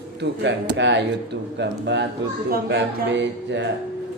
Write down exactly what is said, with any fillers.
tukang kayu, tukang batu, tukang beca,